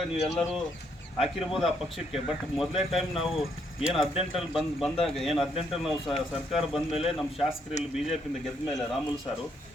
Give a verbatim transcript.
ನೀವೆಲ್ಲರೂ ಹಾಕಿರ್ಬೋದು ಆ ಪಕ್ಷಕ್ಕೆ. ಬಟ್ ಮೊದಲೇ ಟೈಮ್ ನಾವು ಏನು ಹದಿನೆಂಟರಲ್ಲಿ ಬಂದು ಬಂದಾಗ ಏನು ಹದಿನೆಂಟರಲ್ಲಿ ನಾವು ಸರ್ಕಾರ ಬಂದ ಮೇಲೆ ನಮ್ಮ ಶಾಸಕರು ಇಲ್ಲಿ ಬಿ ಜೆ ಪಿಯಿಂದ ಗೆದ್ದ ಮೇಲೆ ರಾಮುಲು ಸಾರು